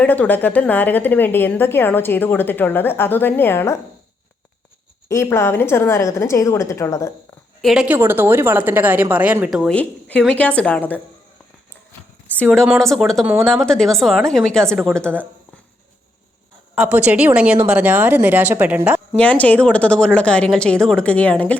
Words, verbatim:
യുടെ തുടക്കത്തിൽ നാരകത്തിന് വേണ്ടി എന്തൊക്കെയാണോ ചെയ്തു കൊടുത്തിട്ടുള്ളത് അതുതന്നെയാണ് ഈ പ്ലാവിനും ചെറുനാരകത്തിനും ചെയ്തു കൊടുത്തിട്ടുള്ളത്. ഇടയ്ക്ക് കൊടുത്ത ഒരു വളത്തിൻ്റെ കാര്യം പറയാൻ വിട്ടുപോയി. ഹ്യൂമിക് ആസിഡാണത്. സ്യൂഡോമോണസ് കൊടുത്ത് മൂന്നാമത്തെ ദിവസമാണ് ഹ്യൂമിക് ആസിഡ് കൊടുത്തത്. അപ്പോൾ ചെടി ഉണങ്ങിയെന്നും പറഞ്ഞ് ആരും നിരാശപ്പെടേണ്ട. ഞാൻ ചെയ്തു കൊടുത്തതുപോലുള്ള കാര്യങ്ങൾ ചെയ്തു കൊടുക്കുകയാണെങ്കിൽ